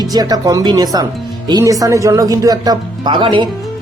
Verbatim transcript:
যে একটা কম্বিনেশন, এই নেশানের জন্য কিন্তু একটা বাগানে